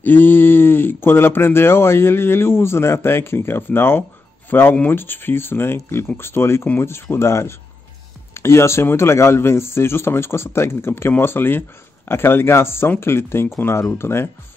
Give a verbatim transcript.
E quando ele aprendeu, aí ele, ele usa, né, a técnica. Afinal, foi algo muito difícil, né? Ele conquistou ali com muita dificuldade. E eu achei muito legal ele vencer justamente com essa técnica, porque mostra ali aquela ligação que ele tem com o Naruto, né?